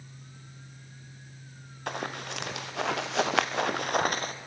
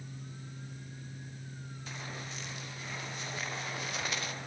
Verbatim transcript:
(no speech)